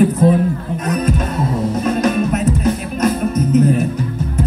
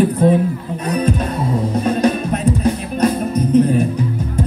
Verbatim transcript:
ทุกคนโอ้โหไปด้วยกันเก็บตังค์ทุกที